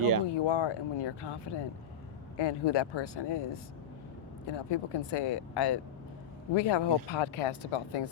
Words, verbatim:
know yeah. who you are, and when you're confident in who that person is, you know, people can say, I, we have a whole podcast about things